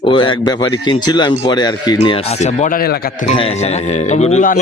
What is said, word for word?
ও এক ব্যাপারী কিনছিল, আমি পরে আর কি নিয়ে আসছি। আচ্ছা, বর্ডার এলাকা থেকে। হ্যাঁ হ্যাঁ হ্যাঁ,